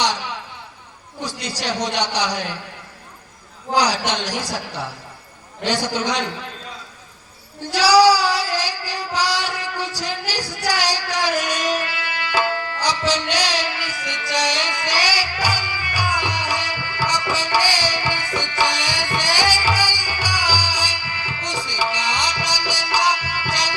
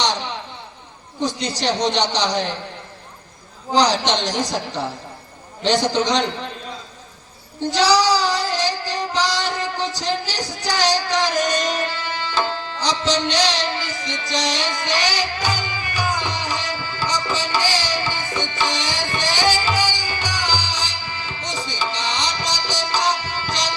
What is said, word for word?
कुछ निश्चय हो जाता है वह टल नहीं सकता। हे शत्रुघ्न, जो एक बार कुछ निश्चय करे अपने निश्चय से टलता है, अपने निश्चय से टलता है, उसका टलना